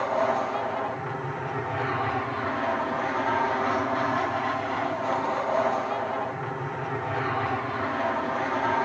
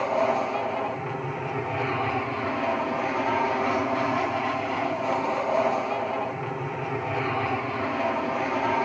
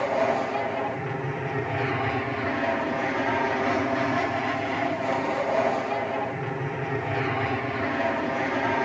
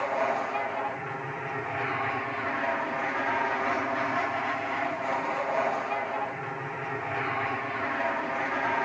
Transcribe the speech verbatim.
(no speech)